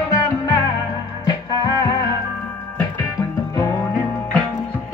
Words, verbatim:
(no speech)